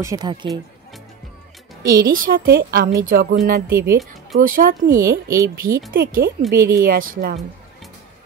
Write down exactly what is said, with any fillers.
বসে থাকে। এরই সাথে আমি জগন্নাথ দেবের প্রসাদ নিয়ে এই ভিড় থেকে বেরিয়ে আসলাম।